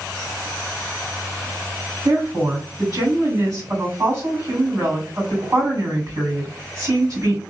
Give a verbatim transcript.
Therefore, the genuineness of a fossil human relic of the Quaternary period seemed to be